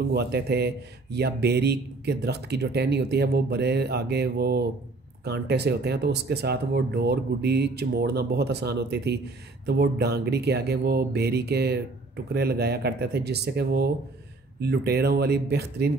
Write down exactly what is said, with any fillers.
मंगवाते थे, या बेरी के दरख्त की जो टहनी होती है वो बड़े आगे वो कांटे से होते हैं, तो उसके साथ वो डोर गुड्डी चमोड़ना बहुत आसान होती थी। तो वो डांगड़ी के आगे वो बेरी के टुकड़े लगाया करते थे, जिससे कि वो लुटेरों वाली बेहतरीन